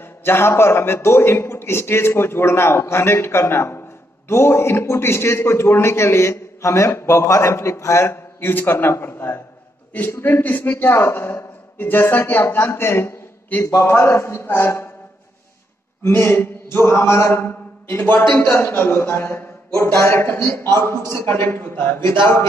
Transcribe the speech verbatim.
जहां पर हमें दो इनपुट स्टेज को जोड़ना हो, कनेक्ट करना हो। दो इनपुट स्टेज को जोड़ने के लिए हमें बफर एम्पलीफायर यूज करना पड़ता है। स्टूडेंट इसमें क्या होता है कि जैसा कि आप जानते हैं कि बफर एम्पलीफायर में जो हमारा इन्वर्टिंग टर्मिनल होता है वो डायरेक्टली आउटपुट से कनेक्ट होता है विदाउट